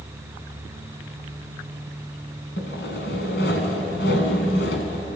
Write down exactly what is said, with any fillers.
(no speech)